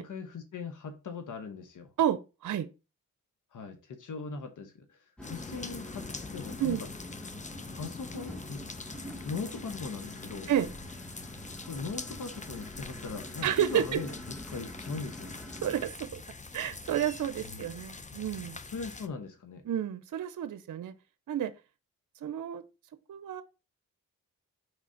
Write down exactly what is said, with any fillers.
いかい付箋貼ったことあるんですよ。お、はい。はい、手帳なかったですけど、付箋貼ってもうん。なんか、パソコンのノートパソコンなんですけど、ええ。そのノートパソコンに付箋貼ったら、なんか手が腫れるのいっかいないんですよ。そりゃそうだ。そりゃそうですよね。うん。それはそうなんですかね？うん、そりゃそうですよね。なんで、その、そこは